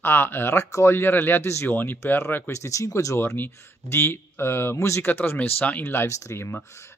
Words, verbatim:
a eh, raccogliere le adesioni per questi cinque giorni di eh, musica trasmessa in live stream.